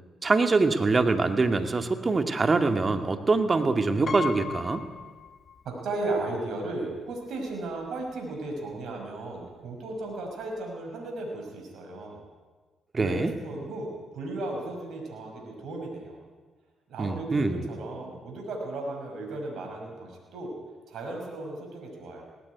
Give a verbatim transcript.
창의적인 전략을 만들면서 소통을 잘하려면 어떤 방법이 좀 효과적일까? 각자의 아이디어를 포스트잇이나 화이트보드에 정리하면 공통점과 차이점을 한눈에 볼 수 있어요. 그래? 브레인스토밍 후 분류와 우선순위 정하기도 도움이 돼요. 라운드 음, 테이블처럼 모두가 돌아가며 의견을 말하는 방식도 자연스러운 소통에 좋아요.